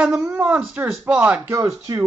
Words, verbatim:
And the monster spot goes to